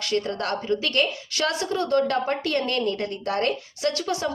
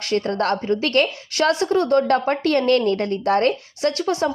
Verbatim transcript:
ಕ್ಷೇತ್ರದ ಅಭಿವೃದ್ಧಿಗೆ ಶಾಸಕರು ದೊಡ್ಡ ಪಟ್ಟಿಯನ್ನೇ ನೀಡಲಿದ್ದಾರೆ. ಸಚಿವ ಸಂಪುಟ